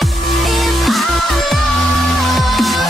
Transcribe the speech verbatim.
(no speech)